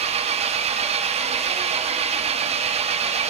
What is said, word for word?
(no speech)